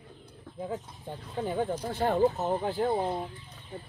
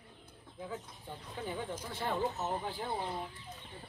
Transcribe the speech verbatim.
那个这个那个叫长山后的泡，感觉我。